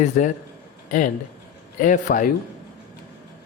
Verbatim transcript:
is there, and A five